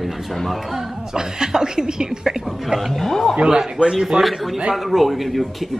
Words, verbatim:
It's your mark. Sorry. How can you break it? You're like, when you find it, when you find the rule, you're going to do a kick.